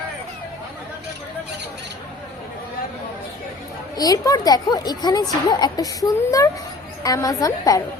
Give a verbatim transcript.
এরপর দেখো এখানে ছিল একটা সুন্দর অ্যামাজন প্যারট।